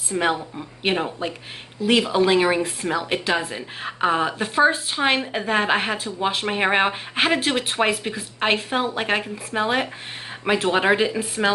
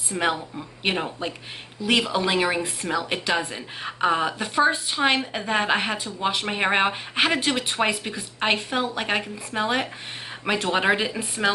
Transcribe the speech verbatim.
smell, you know, like leave a lingering smell. It doesn't. Uh, the first time that I had to wash my hair out, I had to do it twice because I felt like I can smell it. My daughter didn't smell